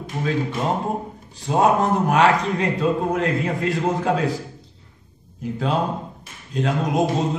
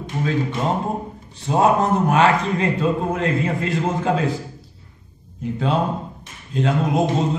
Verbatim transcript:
pro meio do campo, só quando o Mark inventou que o Levinha fez o gol de cabeça. Então, ele anulou o gol do